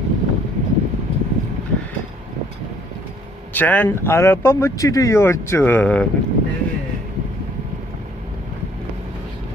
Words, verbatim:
Can araba mı sürüyorsun? Evet.